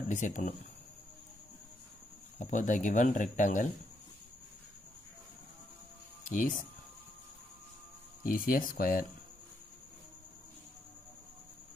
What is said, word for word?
Decide பண்ணும். அப்போ the given rectangle is is a square.